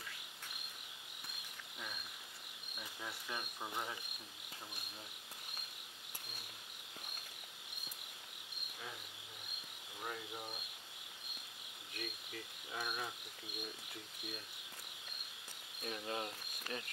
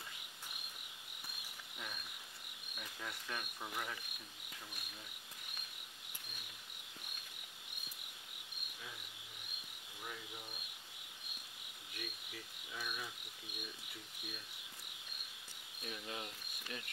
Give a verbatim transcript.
And I guess then for rest and coming back. And the radar, G P S, I don't know if you can get G P S. And uh, it's